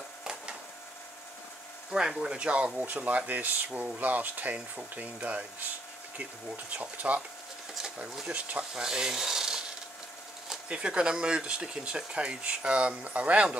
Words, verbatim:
bramble in a jar of water like this will last ten to fourteen days to keep the water topped up. So we'll just tuck that in. If you're going to move the stick insect cage um, around a